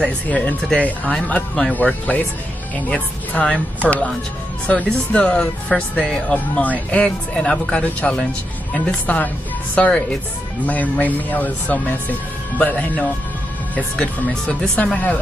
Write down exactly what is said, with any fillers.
Is here, and today I'm at my workplace and it's time for lunch. So this is the first day of my eggs and avocado challenge, and this time, sorry, it's my, my meal is so messy, but I know it's good for me. So this time I have